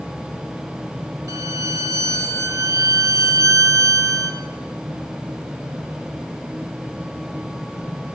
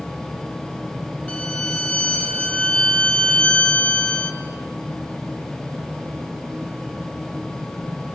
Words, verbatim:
(no speech)